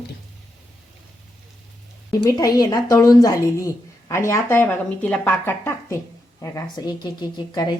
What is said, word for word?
ही मिठाई आहे ना तळून झालेली आणि आता आहे बघा मी तिला पाकात टाकते. बघा असं एक एक एक एक करायचं.